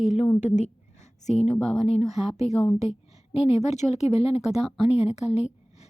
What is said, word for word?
ఇల్లు ఉంటుంది. సీను బావ నేను హ్యాపీగా ఉంటే నేను ఎవరి జోలికి వెళ్ళను కదా అని అనకాలనే